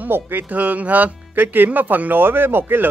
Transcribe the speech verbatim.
một cây thương hơn. Cái kiếm mà phần nối với một cái lưỡi